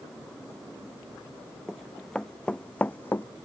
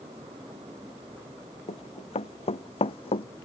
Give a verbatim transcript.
(no speech)